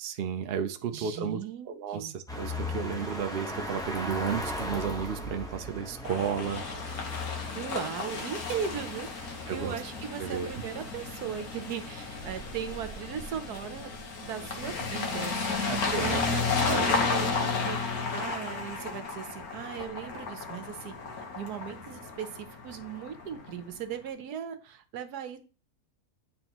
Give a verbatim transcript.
Sim, aí eu escuto outra música e falo: Gente. "Nossa, essa música aqui eu lembro da vez que eu estava pegando ônibus com meus amigos pra ir no passeio da escola". Uau, incrível, Eu viu. Eu gosto acho que de você é a rever. primeira pessoa que, eh, tem uma trilha sonora da sua vida, sabe. Não é algo que, ah, você vai dizer assim: "Ah, eu lembro disso", mas assim, em momentos específicos muito incríveis. Você deveria levar isso